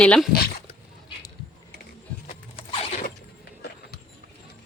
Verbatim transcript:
নিলাম।